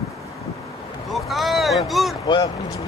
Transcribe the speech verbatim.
To'xtang, dur. Oyoqni